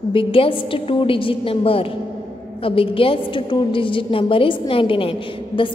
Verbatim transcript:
biggest two digit number. A biggest two digit number is ninety-nine. The